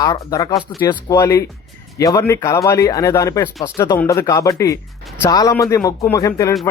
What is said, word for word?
దరఖాస్తు చేసుకోవాలి, ఎవరిని కలవాలి అనే దానిపై స్పష్టత ఉండదు. కాబట్టి చాలా మంది మక్కు మఖం తెలియని